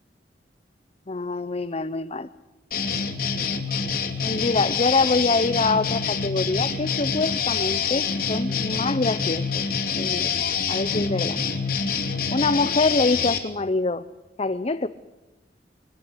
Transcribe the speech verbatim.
Ay, muy mal, muy mal. Mira, yo ahora voy a ir a otra categoría que supuestamente son más graciosos. Eh, a ver si es verdad. Una mujer le dice a su marido, cariño, ¿te